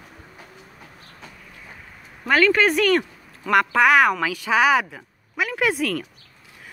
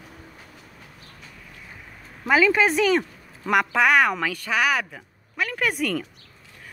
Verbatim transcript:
Uma limpezinha. Uma pá, uma enxada. Uma limpezinha.